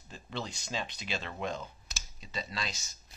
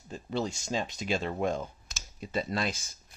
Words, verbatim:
that really snaps together well. Get that nice